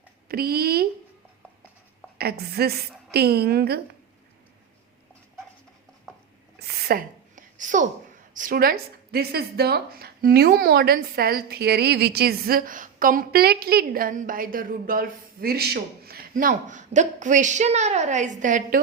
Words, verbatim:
pre-existing cell. So students, this is the new modern cell theory which is completely done by the Rudolf Virchow. Now the question are arise that